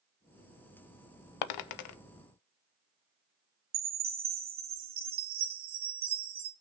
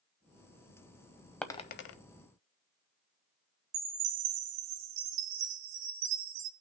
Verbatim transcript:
(no speech)